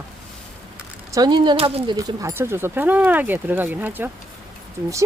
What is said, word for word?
전 있는 화분들이 좀 받쳐줘서 편안하게 들어가긴 하죠. 좀